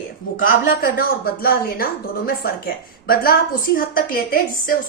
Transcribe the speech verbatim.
मुकाबला करना और बदला लेना दोनों में फर्क है। बदला आप उसी हद तक लेते हैं जिससे